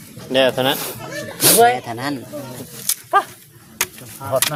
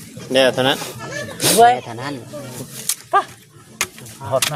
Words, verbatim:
เดี๋ยวเท่านั้นเท่านั้น